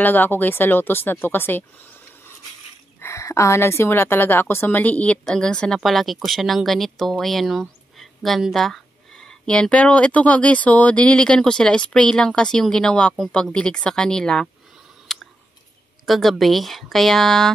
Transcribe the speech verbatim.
Talaga ako guys sa lotus na to kasi uh, nagsimula talaga ako sa maliit hanggang sa napalaki ko siya ng ganito. Ayan o, ganda. Yan, pero ito nga guys, so diniligan ko sila. Spray lang kasi yung ginawa kong pagdilig sa kanila kagabi. Kaya